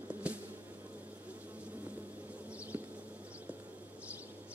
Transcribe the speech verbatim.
(no speech)